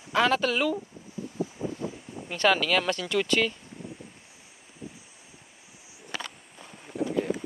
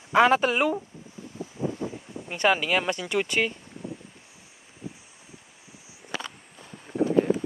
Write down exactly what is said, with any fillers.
Anak telu. Sing sandinge mesin cuci.